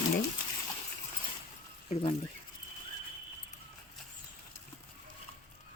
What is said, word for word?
ఇదిగోండి